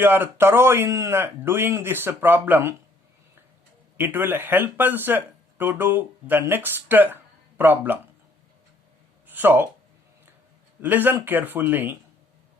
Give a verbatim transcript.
you are thorough in doing this problem, it will help us to do the next problem. So, listen carefully